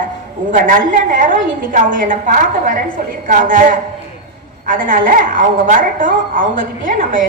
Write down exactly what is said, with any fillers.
உங்க நல்ல நேரம் இன்னைக்கு அவங்க என்ன பார்க்க வரேன்னு சொல்லியிருக்காங்க. அதனால அவங்க வரட்டும், அவங்க கிட்டயே நம்ம